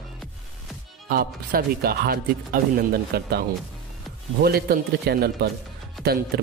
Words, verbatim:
आप सभी का हार्दिक अभिनंदन करता हूँ। भोले तंत्र चैनल पर तंत्र